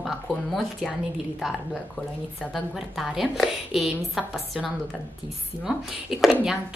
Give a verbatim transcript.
ma con molti anni di ritardo, ecco, l'ho iniziato a guardare e mi sta appassionando tantissimo, e quindi anche